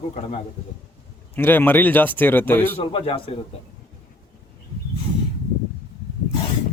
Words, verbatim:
ಕಡಿಮೆ ಆಗುತ್ತೆ. ಅಂದರೆ ಮರಿಲ್ ಜಾಸ್ತಿ ಇರುತ್ತೆ, ಸ್ವಲ್ಪ ಜಾಸ್ತಿ ಇರುತ್ತೆ.